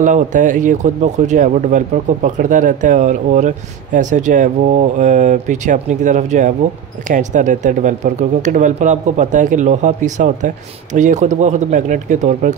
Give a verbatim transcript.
होता है ये खुद ब खुद जो है वो डेवलपर को पकड़ता रहता है और और ऐसे जो है वो पीछे अपनी की तरफ जो है वो खींचता रहता है डेवलपर को, क्योंकि डेवलपर आपको पता है कि लोहा पीसा होता है और ये खुद ब खुद मैग्नेट के तौर पर